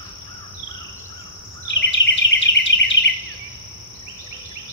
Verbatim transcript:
(no speech)